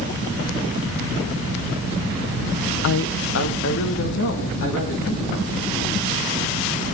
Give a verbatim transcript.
I, I, I really don't know. I left it thinking about it.